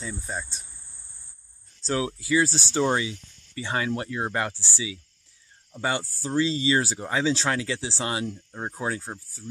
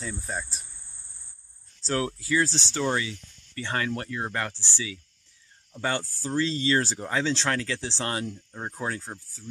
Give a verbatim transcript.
same effect. So here's the story behind what you're about to see. About three years ago, I've been trying to get this on a recording for three